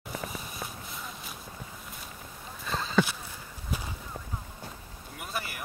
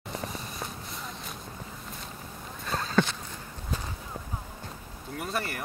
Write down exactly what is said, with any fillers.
동영상이에요?